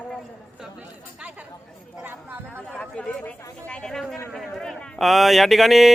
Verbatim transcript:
या ठिकाणी